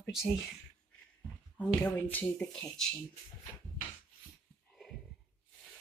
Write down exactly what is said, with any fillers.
property and go into the kitchen.